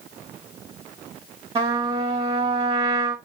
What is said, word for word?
(no speech)